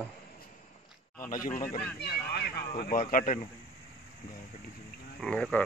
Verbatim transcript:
ना शुरू ना करें तो बा घट इन मैं